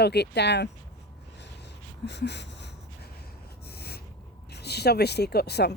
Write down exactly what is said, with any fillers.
Broke it down. She's obviously got some